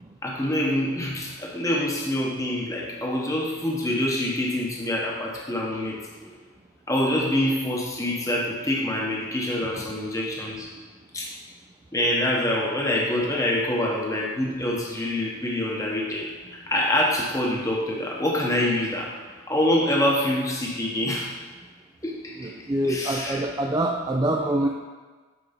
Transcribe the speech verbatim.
I could not even I could not even smell things. Like I was just foods were just irritating to me at that particular moment. I was just being forced to eat so I could take my medications and some injections. Man, that's how when I got when I recovered, I was like, good health is really really underrated. I had to call the doctor that what can I use that? I won't ever feel sick again. Yeah, at, at, at that at that moment